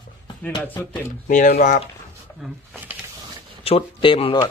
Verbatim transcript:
นี่แหละชุดเต็มนี่นะว่าชุดเต็มด้วย